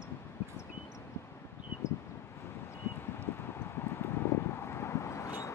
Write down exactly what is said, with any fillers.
(no speech)